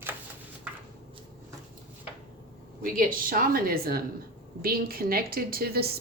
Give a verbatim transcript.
We get shamanism, being connected to the